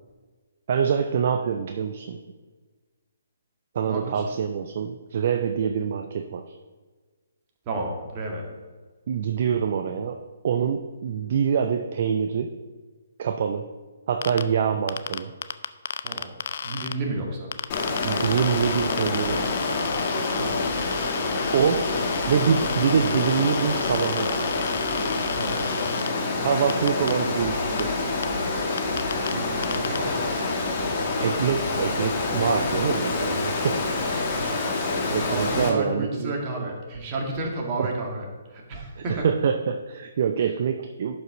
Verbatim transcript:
Ben özellikle ne yapıyorum biliyor musun? Ne Sana da yapıyorsun? tavsiyem olsun. Reve diye bir market var. Tamam. Reve. Gidiyorum oraya. Onun bir adet peyniri kapalı. Hatta yağ markalı. Tamam. Dilimli mi yoksa? Dilimli bir peyniri var. O ve bir, bir de dilimli bir salamı. Kahvaltılık olarak değişti. Ekmek, ekmek var değil mi? Ekmek var Kahve. Bu ikisi yani. de kahve. Şarküteri tabağı ve kahve. Yok ekmek